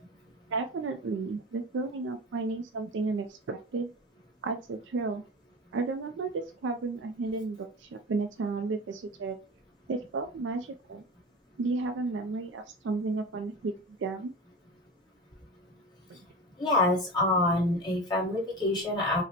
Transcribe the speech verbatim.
Definitely, the feeling of finding something unexpected adds a thrill. I remember discovering a hidden bookshop in a town we visited. It felt magical. Do you have a memory of stumbling upon a hidden gem? Yes, on a family vacation